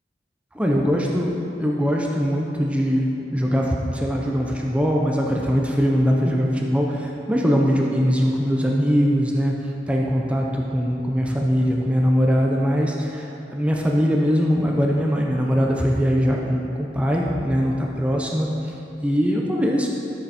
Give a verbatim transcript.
Olha, eu gosto eu gosto muito de jogar fu sei lá, jogar um futebol, mas agora tá muito frio, não dá pra jogar futebol, mas jogar um videogamezinho com meus amigos, né, estar em contato com com minha família, com minha namorada, mas a minha família mesmo agora é minha mãe, minha namorada foi viajar com com o pai, né, não tá próxima, e eu vou ver se